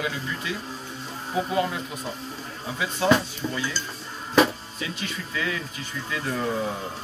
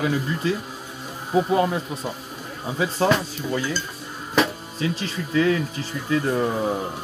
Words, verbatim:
une butée pour pouvoir mettre ça. En fait ça, si vous voyez, c'est une tige filetée, une tige filetée de